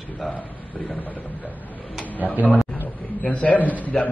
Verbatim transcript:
kita berikan kepada Pemda. Yakin? Oke. Dan saya tidak